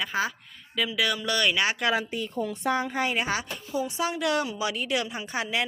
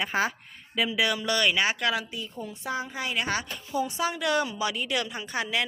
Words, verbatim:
นะคะเดิมๆเลยนะการันตีโครงสร้างให้นะคะโครงสร้างเดิมบอดี้เดิมทั้งคันแน่